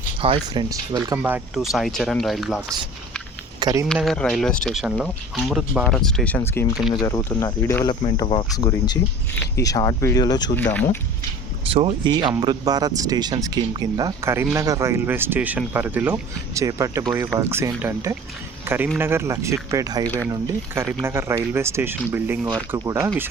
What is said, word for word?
Hi friends, welcome back to Sai Charan rail blogs. Karimnagar railway స్టేషన్లో Amrit Bharat station scheme కింద జరుగుతున్న redevelopment works గురించి ఈ షార్ట్ వీడియోలో చూద్దాము. సో ఈ అమృత్ భారత్ స్టేషన్ స్కీమ్ కింద కరీంనగర్ రైల్వే స్టేషన్ పరిధిలో చేపట్టబోయే వర్క్స్ ఏంటంటే, కరీంనగర్ లక్షిట్పేట్ హైవే నుండి కరీంనగర్ రైల్వే స్టేషన్ బిల్డింగ్ వరకు కూడా విశాల